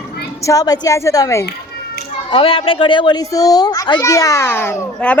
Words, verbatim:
છ બચ્યા છો તમે. હવે આપણે ઘડીઓ બોલીશું અગિયાર. બરાબર.